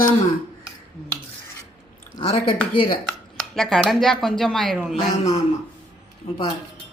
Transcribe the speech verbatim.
ஆமாம் அரை கட்டி கீரை இல்லை கடைஞ்சா கொஞ்சமாயிடும்ல. ஆமாம் ஆமாம் பாரு